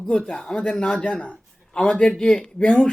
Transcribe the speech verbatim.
যোগ্যতা আমাদের না জানা, আমাদের যে বেহুশ